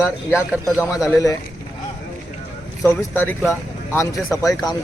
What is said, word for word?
याकरता जमा झालेले आहे. सव्वीस तारीखला आमचे सफाई काम